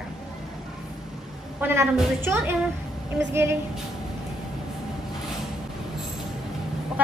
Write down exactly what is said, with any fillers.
Onalarimiz uchun emizgaylik.